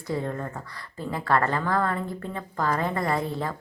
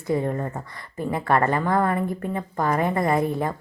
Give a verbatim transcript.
Taste വരുള്ളൂ കേട്ടോ. പിന്നെ കടലമാവാണെങ്കിൽ പിന്നെ പറയേണ്ട കാര്യമില്ല,